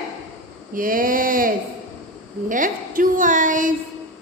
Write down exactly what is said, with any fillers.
Yes, we have two eyes.